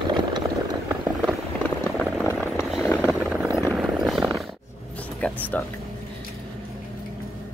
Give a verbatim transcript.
Got stuck.